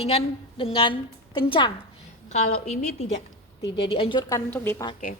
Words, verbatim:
dengan dengan kencang. Kalau ini tidak tidak dianjurkan untuk dipakai.